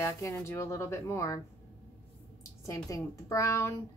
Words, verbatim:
Back in and do a little bit more. Same thing with the brown.